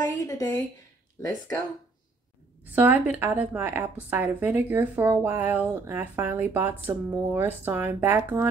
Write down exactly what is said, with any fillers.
today. Let's go. So I've been out of my apple cider vinegar for a while and I finally bought some more, so I'm back on